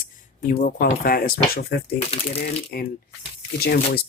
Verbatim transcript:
you will qualify a special fifty to get in and get your invoice